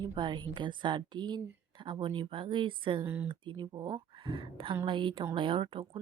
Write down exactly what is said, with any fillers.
बार हिंगा सात दिन aboni bagui chwng tini bo thanglai tonglaio.